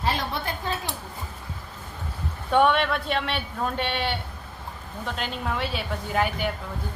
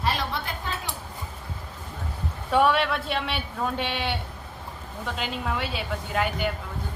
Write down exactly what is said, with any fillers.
હાલો bucket ખરા તો હવે પછી અમે રોંઢે હું તો ટ્રેનિંગમાં વહી જાય પછી રાતે પછી